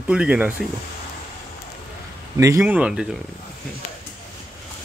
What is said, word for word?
뚫리게 해놨어 이거. 내 힘으로는 안 되죠.